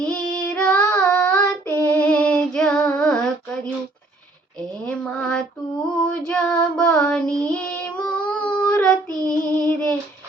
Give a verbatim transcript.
રાતે જ કર્યું એમાં તું જ બની મૂર્તિ રે